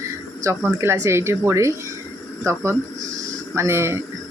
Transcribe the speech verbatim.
যখন ক্লাস এইটে পড়ি তখন মানে